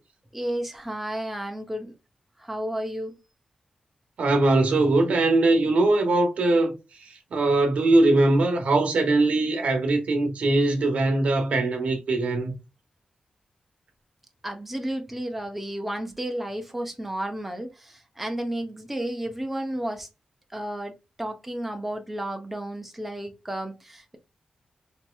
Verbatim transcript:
Yes, hi, I'm good. How are you? I'm also good. And uh, you know about, uh, uh, do you remember how suddenly everything changed when the pandemic began? Absolutely, Ravi. Once day life was normal, and the next day everyone was uh, talking about lockdowns like um,